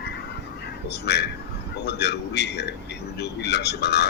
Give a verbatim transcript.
उसमें बहुत जरूरी है कि हम जो भी लक्ष्य बना